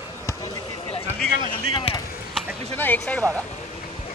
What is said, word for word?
जल्दी करना जल्दी करना यार, एक साइड भागा।